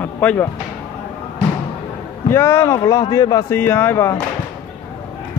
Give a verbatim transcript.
bách vậy. Yeah, mà vlog tiết bà xì hai bà.